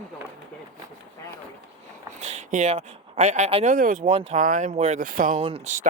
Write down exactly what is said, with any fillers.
going dead because the battery. Yeah, I, I know there was one time where the phone stopped.